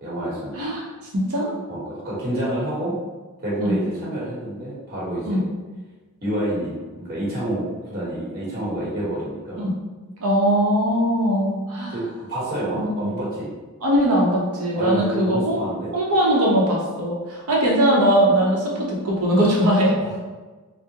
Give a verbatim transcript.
영화에서는. 진짜? 어 그 약간 긴장을 하고 대구에 응. 이제 참여를 했는데 바로 이제 응. 유아인이 그러니까 이창호 구단이 이창호가 이겨 버리니까 응. 어. 그 봤어 영화? 아 못 봤지? 아니 나 안 봤지. 아 나는 영화 그거 엄청 홍 많은데? 홍보하는 것만 봤어. 아 괜찮아. 나 나는 스포 듣고 보는 거 좋아해.